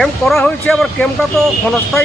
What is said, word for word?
camp করা হয়েছে, আবার ক্যাম্পটা তো ক্ষণস্থায়ী